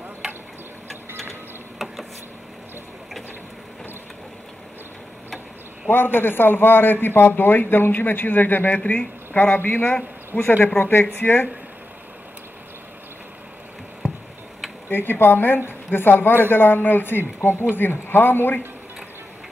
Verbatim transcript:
Coardă de salvare tip A doi, de lungime cincizeci de metri, carabină, cuse de protecție, echipament de salvare de la înălțimi, compus din hamuri,